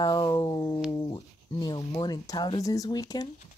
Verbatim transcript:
How Neil Morning Titles this weekend.